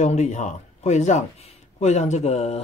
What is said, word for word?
用力哈，会让会让这个